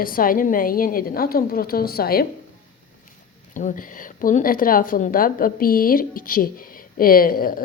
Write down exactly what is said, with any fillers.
sayını müəyyən edin. Atom proton sayı bunun ətrafında bir, iki